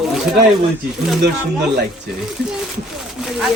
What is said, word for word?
সেটাই বলছি, সুন্দর সুন্দর লাগছে।